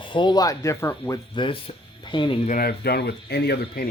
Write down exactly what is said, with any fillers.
whole lot different with this painting than I've done with any other painting.